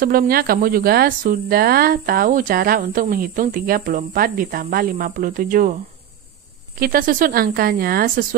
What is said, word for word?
Sebelumnya kamu juga sudah tahu cara untuk menghitung tiga puluh empat ditambah lima puluh tujuh. Kita susun angkanya sesuai